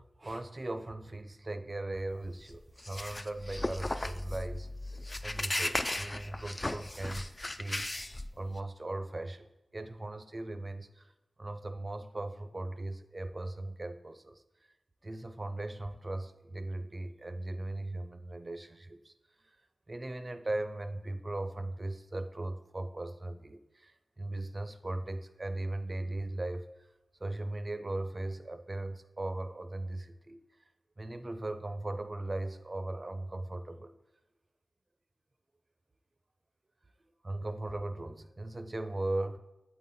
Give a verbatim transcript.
Honesty often feels like a rare virtue, surrounded by corruption, lies, and mistakes, meaning truthful can feel almost old fashioned. Yet, honesty remains one of the most powerful qualities a person can possess. It is the foundation of trust, integrity, and genuine human relationships. We live in a time when people often twist the truth for personal gain. In business, politics, and even daily life, social media glorifies appearance over authenticity. Many prefer comfortable lies over uncomfortable, uncomfortable truths. In such a world,